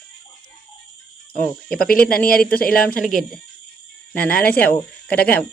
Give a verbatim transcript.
Oh, ipapilit na niya dito sa ilalim sa ligid. Na naala siya, oh. Kadaga,